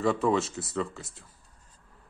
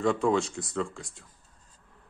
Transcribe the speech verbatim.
Заготовочки с легкостью.